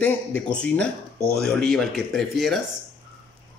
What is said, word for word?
aceite de cocina o de oliva, el que prefieras.